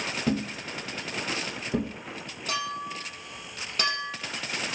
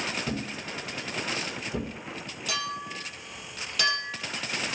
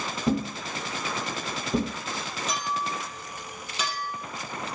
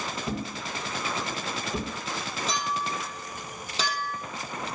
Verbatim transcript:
(no speech)